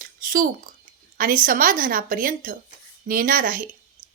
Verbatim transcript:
सुख आणि समाधानापर्यंत नेणार आहे.